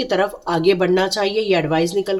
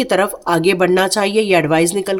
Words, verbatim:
की तरफ आगे बढ़ना चाहिए, ये एडवाइस निकल